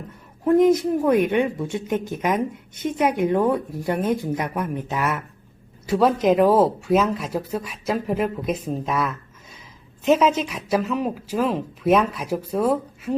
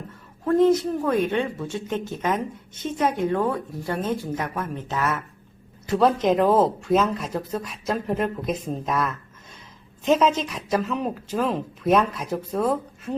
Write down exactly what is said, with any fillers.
혼인신고일을 무주택기간 시작일로 인정해 준다고 합니다. 두 번째로 부양가족수 가점표를 보겠습니다. 세 가지 가점 항목 중 부양가족수